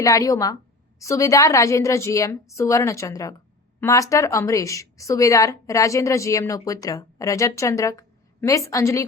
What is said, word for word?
ખેલાડીઓમાં સુબેદાર રાજેન્દ્ર જીએમ સુવર્ણચંદ્રક, માસ્ટર અમરીશ સુબેદાર રાજેન્દ્ર જીએમનો પુત્ર રજત ચંદ્રક, મિસ અંજલિ